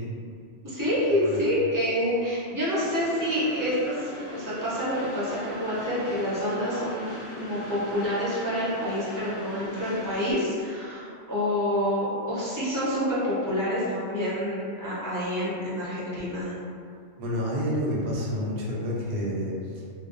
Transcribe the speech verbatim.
Sí, sí, eh, yo no sé si estas, o sea, pasa lo que pasa acá en Marte, de que las zonas son como populares fuera del país, pero no dentro del país, o, o sí son súper populares también a- ahí en, en Argentina. Bueno, hay algo que pasa mucho acá que